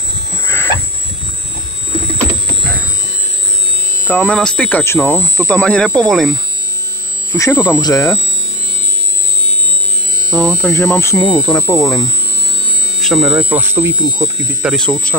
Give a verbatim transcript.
Dáme na stykač, no. To tam ani nepovolím. Slušně to tam hřeje. No, takže mám smůlu, to nepovolím. Už tam nedají plastový průchodky, tady jsou třeba.